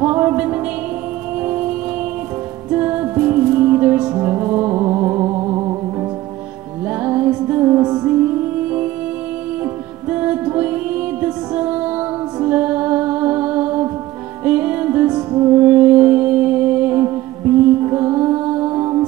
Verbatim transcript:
Far beneath the bitter snows lies the seed that with the sun's love in the spring becomes